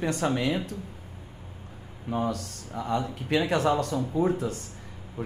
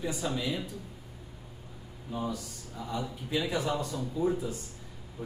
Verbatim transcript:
pensamento. Nós, a, a, que pena que as aulas são curtas,